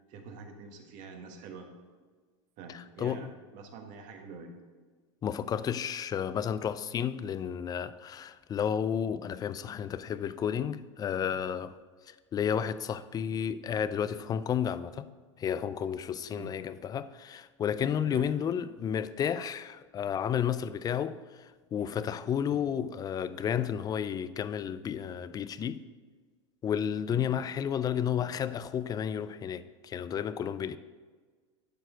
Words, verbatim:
فيها كل حاجه انت نفسك فيها، الناس حلوه، طب فهي بسمع ان هي حاجه حلوه قوي. ما فكرتش آه، مثلا تروح الصين؟ لان آه، لو انا فاهم صح ان انت بتحب الكودينج. آه، ليا واحد صاحبي قاعد دلوقتي في هونج كونج عامة. هي هونج كونج مش في الصين، هي جنبها، ولكنه اليومين دول مرتاح. آه، عمل الماستر بتاعه وفتحوا له جرانت ان هو يكمل بي بي اتش دي، والدنيا معاه حلوه لدرجه ان هو خد اخوه كمان يروح هناك، يعني تقريبا كلهم بيني.